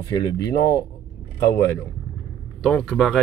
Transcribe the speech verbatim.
fait le bilan, pas والو. Donc,